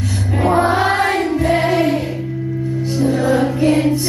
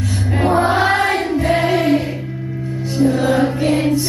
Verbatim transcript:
One day, look into